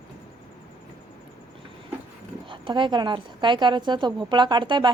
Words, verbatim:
आता काय करणार, काय करायचं, तो भोपळा काढताय बाहेर.